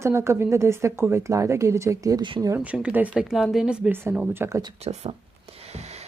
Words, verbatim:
Akabinde destek kuvvetler de gelecek diye düşünüyorum. Çünkü desteklendiğiniz bir sene olacak açıkçası.